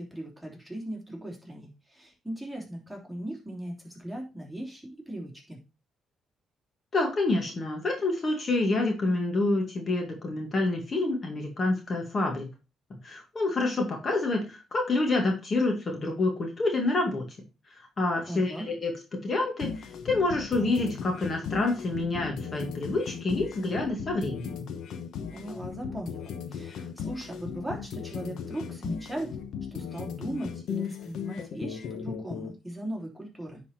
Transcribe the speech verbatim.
привыкать к жизни в другой стране. Интересно, как у них меняется взгляд на вещи и привычки. Да, конечно. В этом случае я рекомендую тебе документальный фильм «Американская фабрика». Он хорошо показывает, как люди адаптируются к другой культуре на работе. А в Ага. сериале «Экспатрианты» ты можешь увидеть, как иностранцы меняют свои привычки и взгляды со временем. Поняла, запомнила. Слушай, а вот бывает, что человек вдруг замечает, что стал думать или воспринимать вещи по-другому из-за новой культуры?